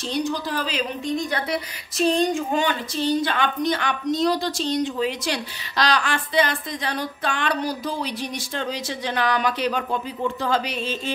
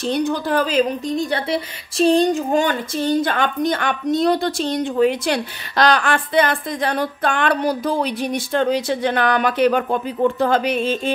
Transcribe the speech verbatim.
change হতে হবে এবং তিনি যাতে চেঞ্জ হন, চেঞ্জ আপনি আপনিও তো চেঞ্জ হয়েছেন, আস্তে আস্তে যেন তার মধ্যেও ওই জিনিসটা রয়েছে যে না আমাকে এবার কপি করতে হবে,